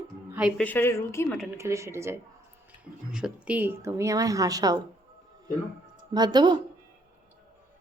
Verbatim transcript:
High প্রেশারের রুগী mutton খেলে সেরে যায়। সত্যি তুমি আমায় হাসাও। ভাত দেবো?